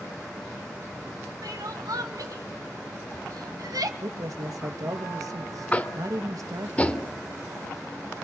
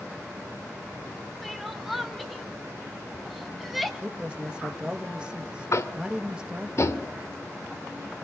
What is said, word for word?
They don't love me. It was less like all the mistakes, not even starting.